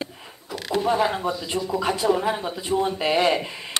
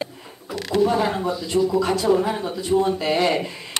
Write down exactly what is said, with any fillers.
구박하는 것도 좋고 가처분 하는 것도 좋은데